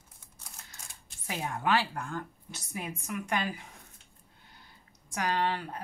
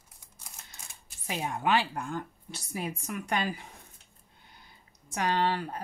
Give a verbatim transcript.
So yeah, I like that. Just need something done